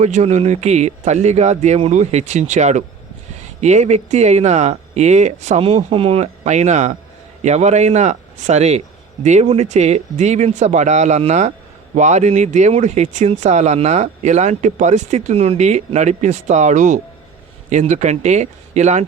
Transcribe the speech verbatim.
దైవజనునికి తల్లిగా దేవుడు హెచ్చించాడు. ఏ వ్యక్తి అయినా, ఏ సమూహము అయినా, ఎవరైనా సరే దేవునిచే దీవించబడాలన్నా, వారిని దేవుడు హెచ్చించాలన్నా ఇలాంటి పరిస్థితి నుండి నడిపిస్తాడు. ఎందుకంటే ఇలాంటి